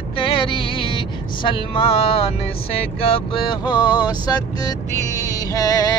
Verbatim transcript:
तेरी सलमान से कब हो सकती है।